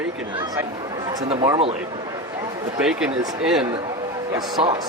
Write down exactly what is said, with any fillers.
Bacon is. It's in the marmalade. The bacon is in the sauce.